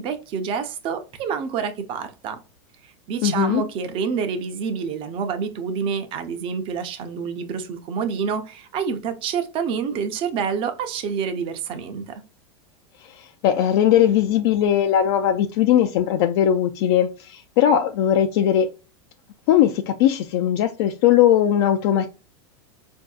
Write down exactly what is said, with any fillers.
vecchio gesto prima ancora che parta. Diciamo Mhm. che rendere visibile la nuova abitudine, ad esempio lasciando un libro sul comodino, aiuta certamente il cervello a scegliere diversamente. Beh, eh, rendere visibile la nuova abitudine sembra davvero utile, però vorrei chiedere come si capisce se un gesto è solo un automatismo